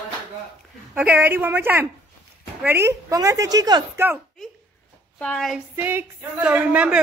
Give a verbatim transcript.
Okay, ready? One more time. Ready? Pónganse, chicos. Go. Five, six. So remember.